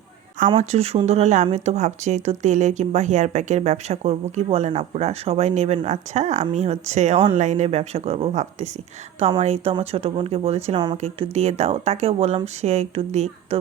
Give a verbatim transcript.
আমার চুল সুন্দর হলে আমি তো ভাবছি এই তো তেলের কিংবা হেয়ার প্যাকের ব্যবসা করব, কি বলেন আপুরা? সবাই নেবেন? আচ্ছা, আমি হচ্ছে অনলাইনে ব্যবসা করব ভাবতেছি। তো আমার এই তো আমার ছোটো বোনকে বলেছিলাম আমাকে একটু দিয়ে দাও, তাকেও বললাম সে একটু দিক। তো